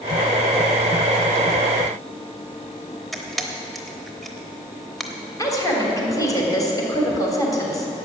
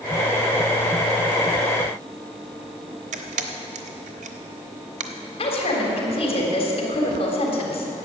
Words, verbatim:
As Herman completed this equivocal sentence,